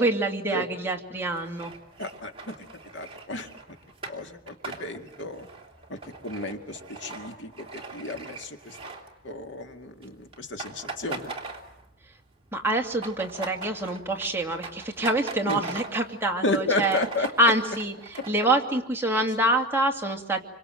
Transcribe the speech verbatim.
Quella l'idea che gli altri hanno. No, ma non è capitato qualche cosa, qualche evento, qualche commento specifico che ti ha messo questo mhmm, questa sensazione? Ma adesso tu penserai che io sono un po' scema, perché effettivamente no, non è capitato, cioè anzi, le volte in cui sono andata sono stati